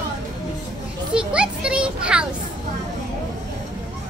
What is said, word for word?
Sequence three, house.